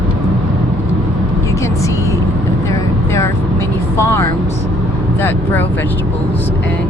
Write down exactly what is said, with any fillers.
You can see there, there are many farms that grow vegetables, and